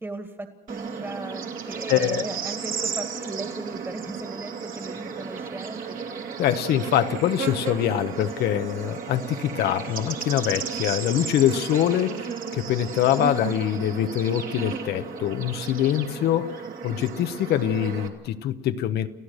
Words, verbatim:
Che olfattiva, Ehm che hai questo fazzoletto lì, perché se non è che te lo dicono sempre. Eh sì, infatti, quasi sensoriale perché antichità, una macchina vecchia, la luce del sole che penetrava dai dai vetri rotti del tetto, un silenzio, oggettistica di di tutte più o me